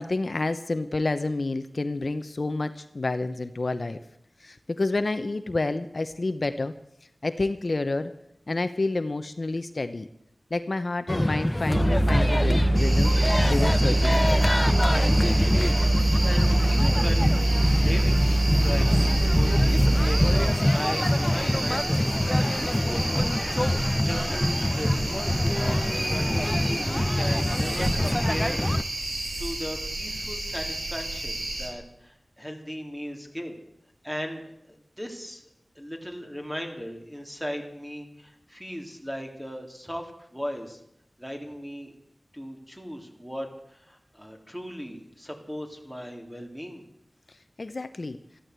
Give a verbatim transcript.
Something as simple as a meal can bring so much balance into our life. Because when I eat well, I sleep better, I think clearer, and I feel emotionally steady. Like my heart and mind finally find a rhy- rhythm during certain times. And when cravings drives food, I find myself just which I never compare to the peaceful satisfaction that healthy meals give. And this little reminder inside me feels like a soft voice guiding me to choose what uh, truly supports my well being. Exactly.